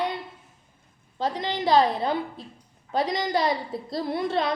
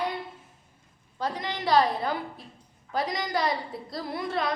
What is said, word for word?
பதினைந்தாயிரம் பதினைந்தாயிரத்துக்கு மூன்று